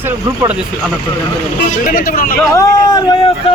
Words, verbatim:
group కూడా తీసుకు